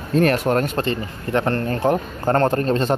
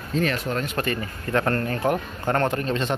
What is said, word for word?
Ini ya suaranya seperti ini. Kita akan engkol karena motornya nggak bisa